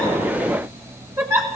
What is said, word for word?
(no speech)